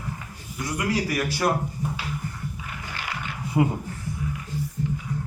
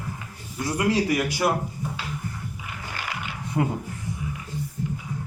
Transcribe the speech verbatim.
Розумієте, якщо